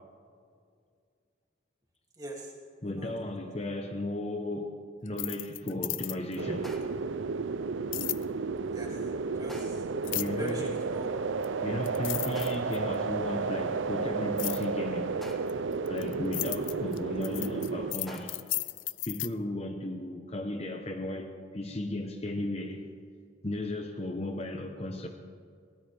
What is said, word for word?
Yes. but that one requires more knowledge for optimization. Yes. Just You very know, straightforward. you know, plenty gamers who want like portable P C gaming, like without compromising on performance. People who want to carry their favorite P C games anywhere, not just for mobile or console.